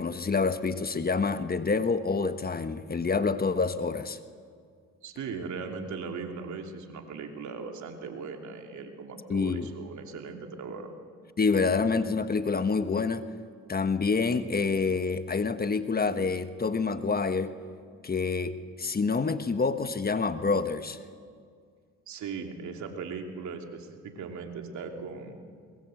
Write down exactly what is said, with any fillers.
no sé si la habrás visto, se llama The Devil All the Time, El Diablo a todas horas. Sí, realmente la vi una vez, es una película bastante buena y él como actor Y hizo un excelente trabajo. sí, verdaderamente es una película muy buena. También eh, hay una película de Tobey Maguire que, si no me equivoco, se llama Brothers. Sí, esa película específicamente está con